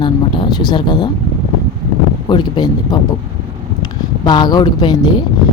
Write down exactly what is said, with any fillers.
అనమాట. చూసారు కదా, ఉడికిపోయింది పప్పు, బాగా ఉడికిపోయింది.